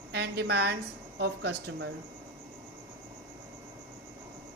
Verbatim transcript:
and demands of customer.